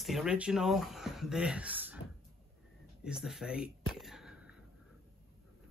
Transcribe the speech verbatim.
The original, this is the fake.